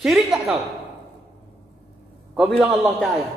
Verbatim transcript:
Syirik tak kau? Kau bilang Allah cahaya.